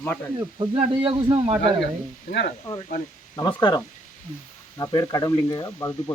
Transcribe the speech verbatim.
నమస్కారం, నా పేరు కడం లింగయ్య, బల్దిపో